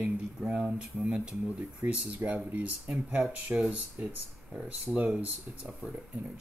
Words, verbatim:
The ground momentum will decrease as gravity's impact shows its or slows its upward energy.